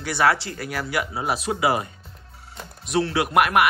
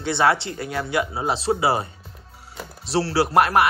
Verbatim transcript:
Cái giá trị anh em nhận nó là suốt đời, dùng được mãi mãi.